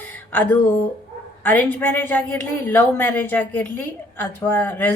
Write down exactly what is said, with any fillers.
ಅದು arrange marriage ಆಗಿರಲಿ, love marriage ಆಗಿರಲಿ ಅಥವಾ